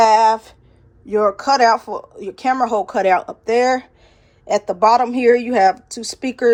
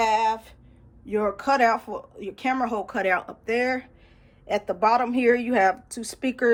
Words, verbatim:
have your cutout for your camera hole cut out up there. At the bottom here, you have two speakers.